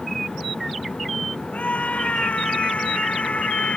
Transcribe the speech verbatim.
(no speech)